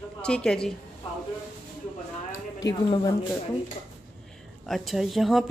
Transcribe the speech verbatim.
ठीक है जी, टीवी में बंद कर दूँ। अच्छा, यहाँ